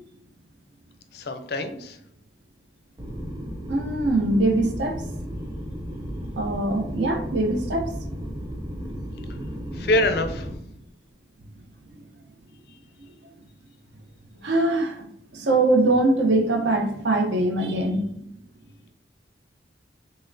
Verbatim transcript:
Sometimes. Mm, baby steps. Uh, yeah, baby steps. Fair enough. So don't wake up at five a m again.